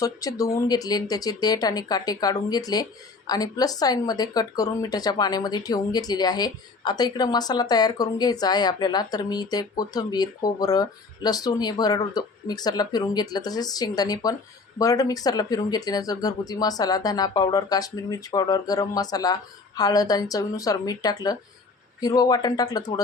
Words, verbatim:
स्वच्छ धुवून घेतले आणि त्याचे देठ आणि काटे काढून घेतले आणि प्लस साईनमध्ये कट करून मिठाच्या पाण्यामध्ये ठेवून घेतलेले आहे। आता इकडं मसाला तयार करून घ्यायचा आहे आपल्याला। तर मी इथे कोथिंबीर, खोबरं, लसूण हे भरड मिक्सरला फिरून घेतलं, तसेच शेंगदाणे पण भरड मिक्सरला फिरून घेतल्यानंतर घरगुती मसाला, धना पावडर, काश्मीर मिरची पावडर, गरम मसाला, हळद आणि चवीनुसार मीठ टाकलं, हिरवं वाटण टाकलं थोडं